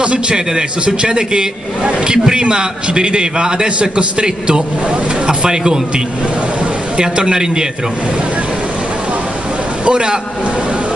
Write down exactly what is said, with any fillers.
Cosa succede adesso? Succede che chi prima ci derideva adesso è costretto a fare i conti e a tornare indietro. Ora